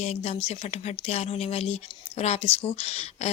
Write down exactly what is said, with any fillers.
एकदम से फटाफट तैयार होने वाली और आप इसको